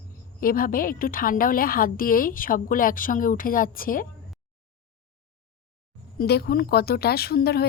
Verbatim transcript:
এভাবে একটু ঠান্ডা হলে হাত দিয়েই সবগুলো একসঙ্গে উঠে যাচ্ছে। দেখুন কতটা সুন্দর হয়েছে।